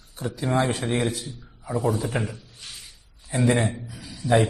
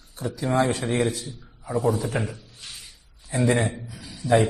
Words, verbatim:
കൃത്യമായി വിശദീകരിച്ച് അവിടെ കൊടുത്തിട്ടുണ്ട്. എന്തിന്?